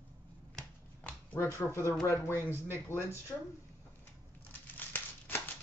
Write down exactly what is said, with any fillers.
Retro for the Red Wings, Nick Lidstrom.